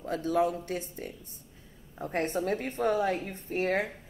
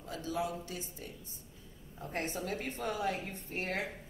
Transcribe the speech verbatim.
a long distance. Okay, so maybe you feel like you fear